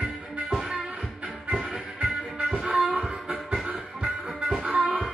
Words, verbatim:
(no speech)